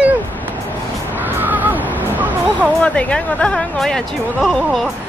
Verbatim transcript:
好好啊！突然間覺得香港人全部都好好啊，